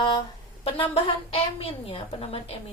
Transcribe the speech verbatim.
uh, penambahan eminnya, penambahan emin